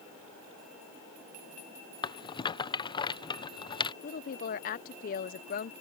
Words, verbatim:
Little people are apt to feel as if grown